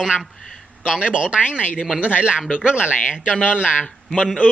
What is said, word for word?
năm. Còn cái bộ tán này thì mình có thể làm được rất là lẹ, cho nên là mình ưa